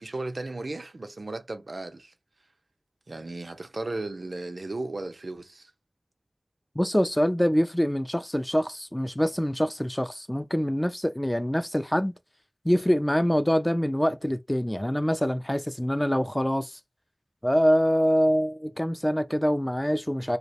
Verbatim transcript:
في شغل تاني مريح بس المرتب أقل. يعني هتختار ال- الهدوء ولا الفلوس؟ بص، هو السؤال ده بيفرق من شخص لشخص، ومش بس من شخص لشخص، ممكن من نفس يعني نفس الحد يفرق معاه الموضوع ده من وقت للتاني. يعني انا مثلا حاسس ان انا لو خلاص آه كام سنة كده ومعاش ومش